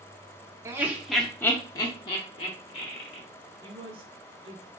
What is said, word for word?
He was